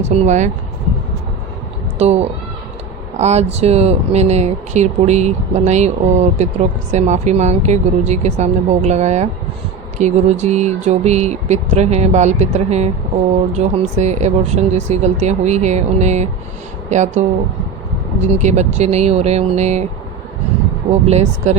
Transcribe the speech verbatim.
सुनवाएं। तो आज मैंने खीर पूड़ी बनाई और पितरों से माफ़ी मांग के गुरुजी के सामने भोग लगाया कि गुरुजी जो भी पितृ हैं, बाल पितृ हैं और जो हमसे एबॉर्शन जैसी गलतियां हुई है उन्हें, या तो जिनके बच्चे नहीं हो रहे उन्हें वो ब्लेस करें।